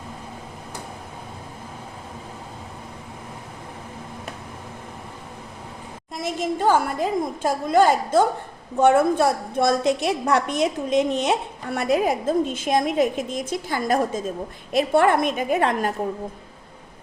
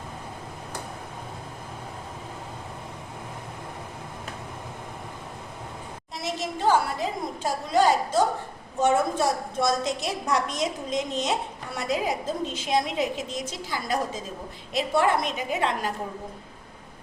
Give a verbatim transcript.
এখানে কিন্তু আমাদের মুঠাগুলো একদম গরম জল থেকে ভাপিয়ে তুলে নিয়ে আমাদের একদম ডিশে আমি রেখে দিয়েছি, ঠান্ডা হতে দেব। এরপর আমি এটাকে রান্না করব।